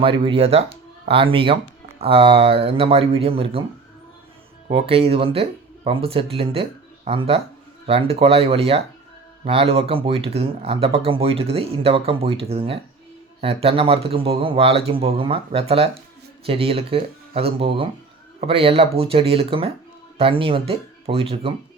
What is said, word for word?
மாதிரி வீடியோ தான் ஆன்மீகம் இந்த மாதிரி வீடியோவும் இருக்கும். ஓகே, இது வந்து பம்பு செட்லேருந்து அந்த ரெண்டு குழாய் வழியாக நாலு பக்கம் போயிட்டுருக்குதுங்க. அந்த பக்கம் போயிட்டுருக்குது, இந்த பக்கம் போயிட்டுருக்குதுங்க. தென்னை மரத்துக்கும் போகும், வாழைக்கும் போகுமா, வெத்தலை செடிகளுக்கு அதுவும் போகும். அப்புறம் எல்லா பூச்செடிகளுக்குமே தண்ணி வந்து போயிட்டுருக்கும்.